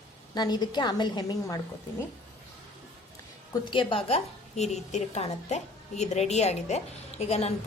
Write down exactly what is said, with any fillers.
ನಾನು ಇದಕ್ಕೆ ಆಮೇಲೆ ಹೆಮ್ಮಿಂಗ್ ಮಾಡ್ಕೋತೀನಿ. ಕುತ್ತಿಗೆ ಭಾಗ ಈ ರೀತಿ ಕಾಣುತ್ತೆ. ಇದು ರೆಡಿ ಆಗಿದೆ. ಈಗ ನಾನು